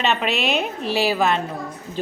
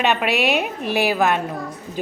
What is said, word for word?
આપણે લેવાનું.